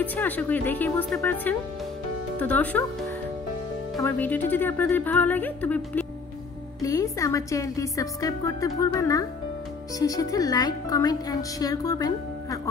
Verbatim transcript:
আশা করি দেখেই বুঝতে পারছেন। তো দর্শক, আমার ভিডিওটি যদি আপনাদের ভালো লাগে তবে প্লিজ আমার চ্যানেলটি সাবস্ক্রাইব করতে ভুলবেন না, সেই সাথে লাইক, কমেন্ট এন্ড শেয়ার করবেন।